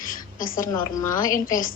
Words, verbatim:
pasar normal, invest